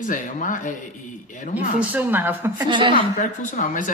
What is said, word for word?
Pois é, é uma, é, era uma... E funcionava. Funcionava, pior que funcionava, mas